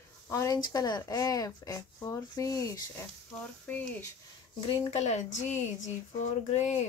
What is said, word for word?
Orange color F. F for fish. F for fish. Green color G. G for grape.